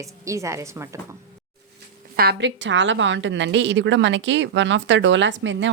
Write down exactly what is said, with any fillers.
ఈ శారీస్ మటుకు ఫ్యాబ్రిక్ చాలా బాగుంటుందండి. ఇది కూడా మనకి వన్ ఆఫ్ ద డోలాస్ మీదనే